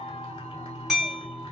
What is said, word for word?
(no speech)